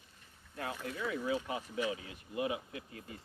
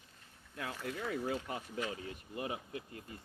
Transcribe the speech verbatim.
Now, a very real possibility is you load up fifty of these